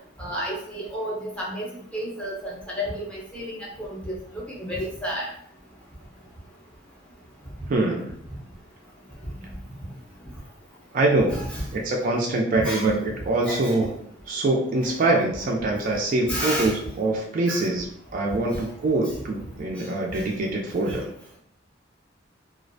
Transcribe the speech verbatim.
Uh, I see, oh, these amazing places, and suddenly my saving account is looking very sad. Hmm. I know it's a constant battle, but it also so inspiring. Sometimes I save photos of places I want to go to in a dedicated folder.